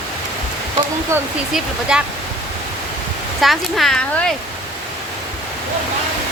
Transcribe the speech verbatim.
พวกกุ้งเกินสี่สิบหรือประจักษ์สามสิบห้าเฮ้ย